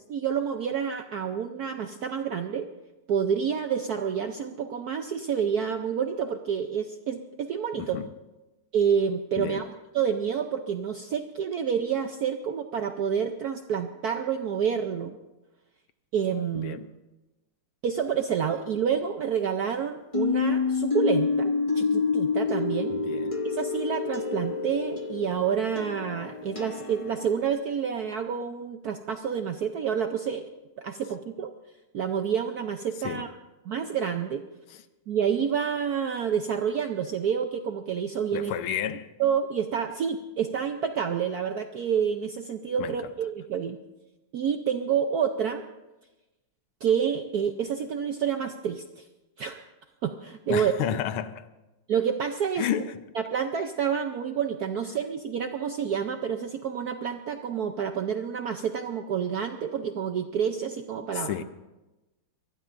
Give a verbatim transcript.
si yo lo moviera a una maceta más grande, podría desarrollarse un poco más y se vería muy bonito porque es, es, es bien bonito. Eh, pero bien. Me da un poquito de miedo porque no sé qué debería hacer como para poder trasplantarlo y moverlo. Eh, bien. Eso por ese lado. Y luego me regalaron una suculenta, chiquitita también. Bien. Esa sí la trasplanté y ahora es la, es la segunda vez que le hago un traspaso de maceta y ahora la puse hace poquito. La moví a una maceta sí. más grande y ahí va desarrollándose. Veo que como que le hizo bien. ¿Le fue bien? Y está, sí, está impecable. La verdad que en ese sentido me creo encanta. Que me fue bien. Y tengo otra que eh, esa sí tiene una historia más triste. Lo que pasa es que la planta estaba muy bonita, no sé ni siquiera cómo se llama, pero es así como una planta como para poner en una maceta como colgante, porque como que crece así como para sí. abajo.